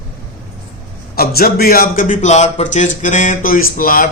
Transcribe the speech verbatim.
अब जब भी आप कभी प्लॉट परचेज करें तो इस प्लॉट